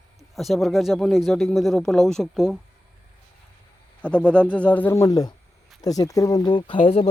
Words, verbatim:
अशा प्रकारचे आपण एक्झॉटिकमध्ये रोपं लावू शकतो. आता बदामचं झाड जर म्हणलं तर शेतकरी बंधू खायचं